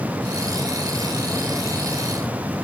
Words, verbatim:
(no speech)